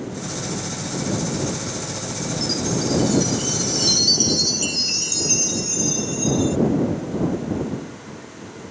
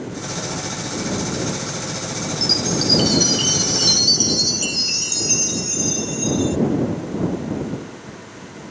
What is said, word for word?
(no speech)